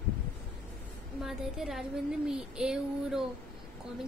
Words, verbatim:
మాదైతే రాజమండ్రి. మీ ఏ ఊరో కామెంట్